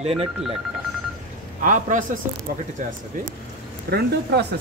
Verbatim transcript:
లేనట్టు లెక్క. ఆ ప్రాసెస్ ఒకటి చేస్తుంది. రెండో ప్రాసెస్